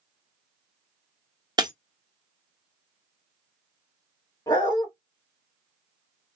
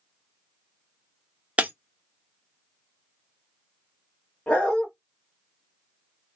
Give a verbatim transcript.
(no speech)